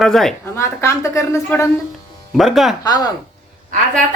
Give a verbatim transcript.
जाय. मग आता काम तर करणंच पडन ना बरं का. हा आज आता